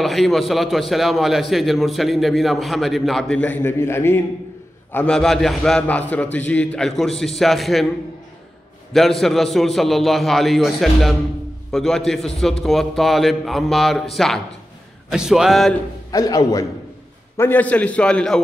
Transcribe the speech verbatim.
الرحيم والصلاة والسلام على سيد المرسلين نبينا محمد بن عبد الله النبي الأمين. أما بعد يا أحباب، مع استراتيجية الكرسي الساخن، درس الرسول صلى الله عليه وسلم، قدوته في الصدق والطالب عمار سعد. السؤال الأول، من يسأل السؤال الأول؟